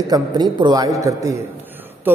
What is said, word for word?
Company provide करती है। तो